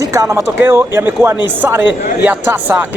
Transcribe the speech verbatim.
Na matokeo yamekuwa ni sare ya tasa.